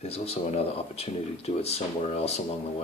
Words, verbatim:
there's also another opportunity to do it somewhere else along the way.